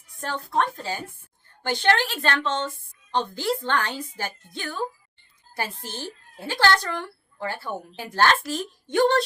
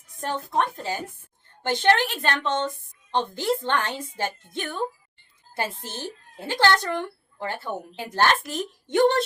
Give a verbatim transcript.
self-confidence by sharing examples of these lines that you can see in the classroom or at home. And lastly, you will